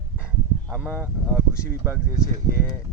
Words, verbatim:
આમાં કૃષિ વિભાગ જે છે એ